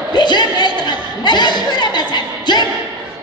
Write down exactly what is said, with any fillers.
Bir şey